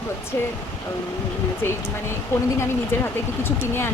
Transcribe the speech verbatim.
হচ্ছে যে মানে কোনোদিন আমি নিজের হাতে কিছু কিনে